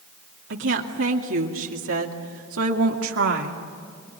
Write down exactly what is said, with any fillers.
"I can't thank you," she said, "so I won't try."